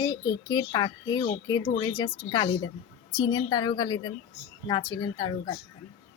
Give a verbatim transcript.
একে তাকে ওকে ধরে জাস্ট গালি দেন, চিনেন তারও গালি দেন, না চিনেন তারও গালি দেন।